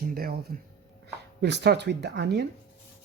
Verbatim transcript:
in the oven. We'll start with the onion.